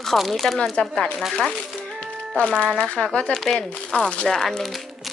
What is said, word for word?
ของมีจำนวนจำกัดนะคะต่อมานะคะก็จะเป็นอ๋อเหลืออันนึง